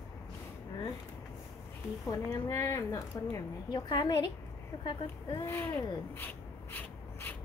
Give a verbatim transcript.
สีขนให้งามๆเนาะคนงามเลยยกขาแม่ดิยกขาก่อนเออ